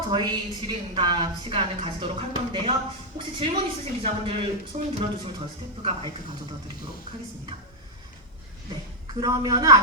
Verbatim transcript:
저희 질의응답 시간을 가지도록 할 건데요. 혹시 질문 있으신 기자분들 손 들어주시면 저희 스태프가 마이크 가져다 드리도록 하겠습니다. 네, 그러면은